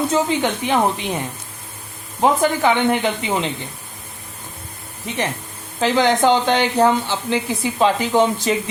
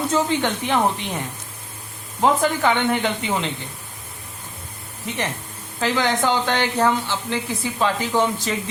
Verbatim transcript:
जो भी गलतियां होती हैं, बहुत सारे कारण हैं गलती होने के, ठीक है। कई बार ऐसा होता है कि हम अपने किसी पार्टी को हम चेक